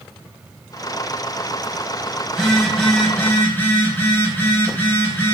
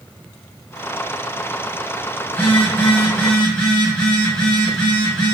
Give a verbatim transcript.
(no speech)